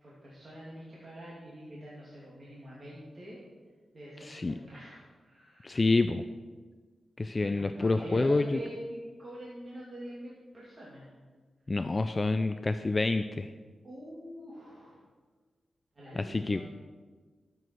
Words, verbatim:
por persona tenéis que pagar y el invitar, no sé, pues mínimo a veinte, debe ser súper Sí, caro. sí, po. Que si en los No puros juegos, creo yo... que cobren menos de diez mil por persona. No, son casi veinte. Uh, a la Así mierda. que